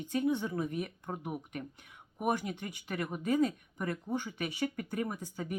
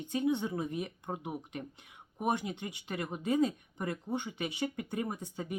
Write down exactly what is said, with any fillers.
цільнозернові продукти. Кожні три-чотири години перекушуйте, щоб підтримати стабільність